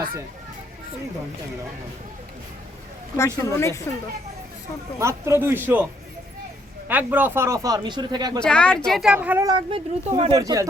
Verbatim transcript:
আছে অনেক সুন্দর মাত্র দুইশো একবার অফার অফার মিশরি থেকে একবার যার যেটা ভালো লাগবে দ্রুত অর্ডার করতে